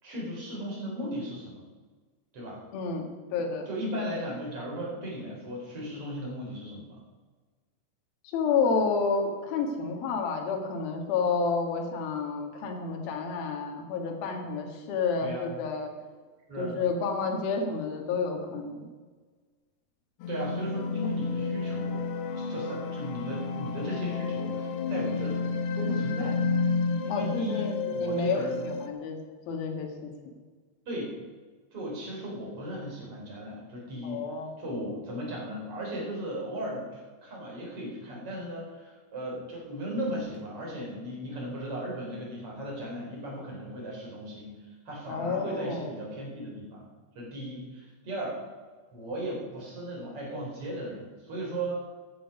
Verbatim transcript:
去除市中心的目的是什么，对吧？嗯，对的。就一般来讲，就假如说对你来说，去市中心的目的是什么？就看情况吧，就可能说我想看什么展览，或者办什么事，对呀，或者就是，是逛逛街什么的都有可能。对啊，所以说，因为你的需求，这三就是你的你的这些需求，在我这都不存在，因哦，就是为第一，你没有我这个人。喜欢这做这些事情。对，就其实我不是很喜欢展览，这是第一。哦。就怎么讲呢？而且就是偶尔去看吧，也可以去看，但是呢，呃，就没有那么喜欢。而且你你可能不知道，日本这个地方它的展览一般不可能会在市中心，它反而会在一些比哦。较偏僻的地方，这是第一。第二，我也不是那种爱逛街的人，所以说。